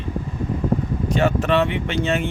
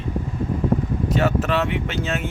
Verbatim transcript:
ਚਾਦਰਾਂ ਵੀ ਪਈਆਂ